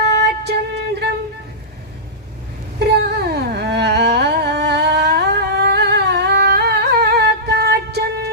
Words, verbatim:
चंद्रम